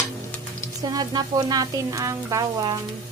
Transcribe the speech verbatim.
Sunod na po natin ang bawang.